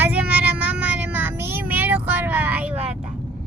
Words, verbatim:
આજે મારા મામા અને મામી મેળો કરવા આવ્યા હતા